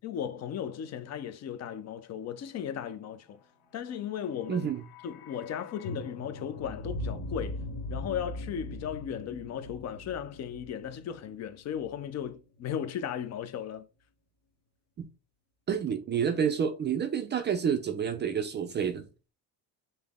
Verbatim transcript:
因为我朋友之前他也是有打羽毛球，我之前也打羽毛球，但是因为我们就我家附近的羽毛球馆都比较贵，然后要去比较远的羽毛球馆，虽然便宜一点，但是就很远，所以我后面就没有去打羽毛球了。哎，你你那边说，你那边大概是怎么样的一个收费呢？